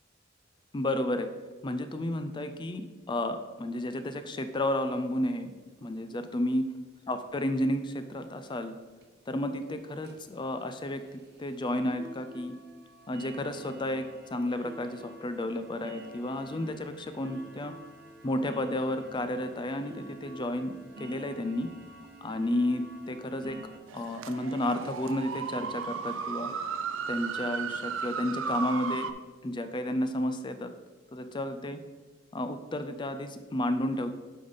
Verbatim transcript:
बरोबर आहे. म्हणजे तुम्ही म्हणताय, की अ, म्हणजे ज्याच्या त्याच्या क्षेत्रावर अवलंबून आहे. म्हणजे जर तुम्ही सॉफ्टवेअर इंजिनिअरिंग क्षेत्रात असाल, तर मग तिथे खरंच अ, अशा व्यक्ती तिथे जॉइन आहेत का, की अ, जे खरंच स्वतः एक चांगल्या प्रकारचे सॉफ्टवेअर डेव्हलपर आहेत किंवा अजून त्याच्यापेक्षा कोणत्या मोठ्या पदावर कार्यरत आहे आणि ते तिथे जॉइन केलेलं आहे त्यांनी आणि ते खरंच एक अ, आपण म्हणतो ना अर्थपूर्ण तिथे चर्चा करतात किंवा त्यांच्या आयुष्यात किंवा त्यांच्या कामामध्ये ज्या काही त्यांना समस्या येतात, तर त्याच्यावर ते अ, उत्तर तिथे आधीच मांडून ठेवतात.